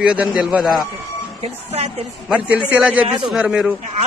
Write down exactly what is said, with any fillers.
తెలియదా మరి తెలిసి ఎలా చేపిస్తున్నారు మీరు?